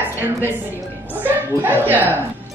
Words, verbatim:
And video games. Okay. Heck yeah.